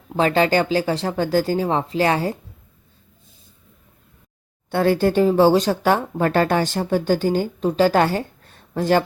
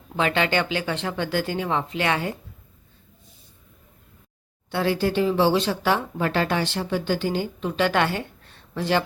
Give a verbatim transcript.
बटाटे आपले कशा पद्धतीने वाफले आहेत। तर इथे तुम्ही बघू शकता बटाटा अशा पद्धतीने तुटत आहे, म्हणजे